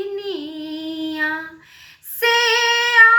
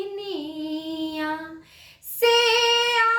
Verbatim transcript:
से